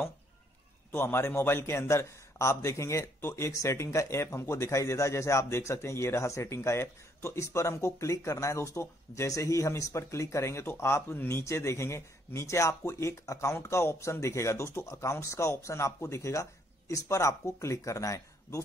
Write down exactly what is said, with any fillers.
तो हमारे मोबाइल के अंदर आप देखेंगे तो एक सेटिंग का ऐप हमको दिखाई देता है, जैसे आप देख सकते हैं ये रहा सेटिंग का ऐप। तो इस पर हमको क्लिक करना है दोस्तों। जैसे ही हम इस पर क्लिक करेंगे तो आप नीचे देखेंगे, नीचे आपको एक अकाउंट का ऑप्शन दिखेगा दोस्तों, अकाउंट्स का ऑप्शन आपको दिखेगा, इस पर आपको क्लिक करना है।